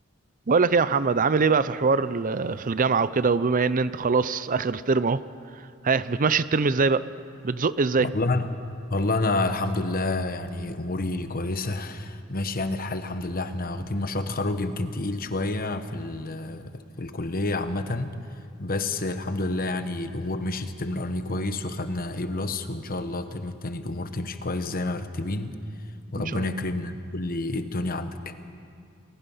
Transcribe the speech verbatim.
بقول لك ايه يا محمد، عامل ايه بقى في حوار ال- في الجامعه وكده؟ وبما ان انت خلاص اخر ترم اهو، ها بتمشي الترم ازاي بقى؟ بتزق ازاي؟ والله والله انا الحمد لله، يعني اموري كويسه. ماشي يعني الحال الحمد لله. احنا واخدين مشروع تخرج يمكن تقيل شويه في ال- في الكليه عامه. بس الحمد لله يعني الامور مشيت الترم الاولاني كويس وخدنا اي بلس، وان شاء الله الترم التاني الامور تمشي كويس زي ما مرتبين. ان شاء وربنا الله. يكرمنا. قول لي ايه الدنيا عندك؟